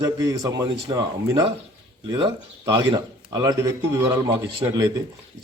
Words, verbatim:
కి సంబంధించిన అమ్మినా లేదా తాగినా అలాంటి వ్యక్తి వివరాలు మాకు ఇచ్చినట్లయితే